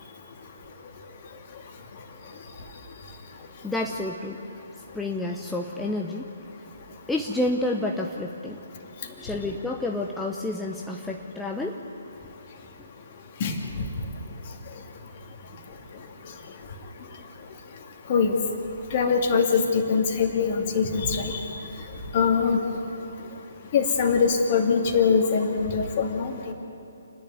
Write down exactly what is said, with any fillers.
That's so true. Spring has soft energy. It's gentle but uplifting. Shall we talk about how seasons affect travel? Oh yes, travel choices depends heavily on seasons, right? Uh, yes, summer is for beaches and winter for mountain.